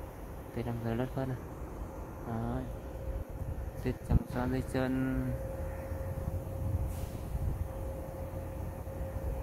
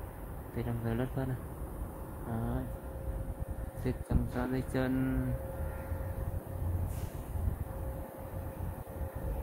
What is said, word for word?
Tay đang rơi lất phất này. Đấy. Tay trong dây chân